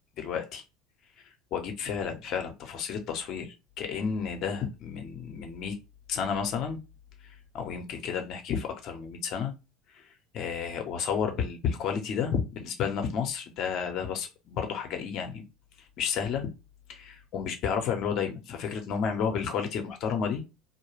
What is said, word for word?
دلوقتي، واجيب فعلا فعلا تفاصيل التصوير كأن ده من من مية سنة مثلا، او يمكن كده بنحكي في اكتر من مية سنة. آه، واصور بال- بالكواليتي ده، بالنسبة لنا في مصر ده ده بس برضه حاجة ايه يعني، مش سهلة، ومش بيعرفوا يعملوها دايما. ففكرة ان هم يعملوها بالكواليتي المحترمة دي